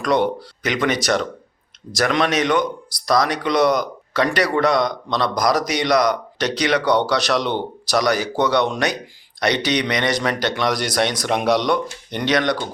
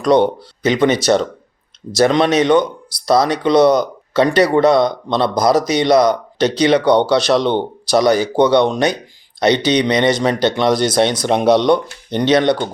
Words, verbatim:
లో పిలుపునిచ్చారు. జర్మనీలో స్థానికుల కంటే కూడా మన భారతీయుల టెక్కీలకు అవకాశాలు చాలా ఎక్కువగా ఉన్నాయి. ఐటీ, మేనేజ్మెంట్, టెక్నాలజీ, సైన్స్ రంగాల్లో ఇండియన్లకు